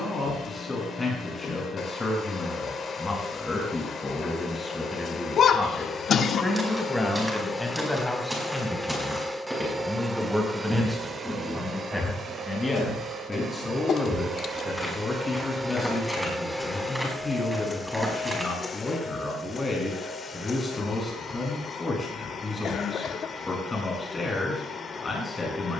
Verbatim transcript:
off the silk handkerchief that served him as a muffler, he folded and slipped it into his pocket, sprang to the ground, and entered the house indicated. Only the work of an instant, unprepared, and yet fate so willed it that the doorkeeper's message had his making the field in the cart should not loiter on the way produced the most unfortunate results. For come upstairs, I said to my